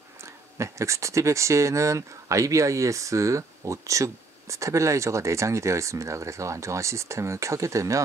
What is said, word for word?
네, 엑스투디 백시에는 아이비아이에스 오축 스테빌라이저가 내장이 되어 있습니다. 그래서 안정화 시스템을 켜게 되면